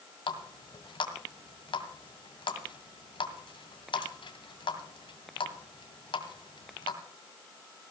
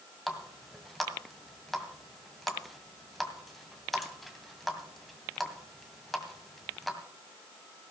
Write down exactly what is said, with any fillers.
(no speech)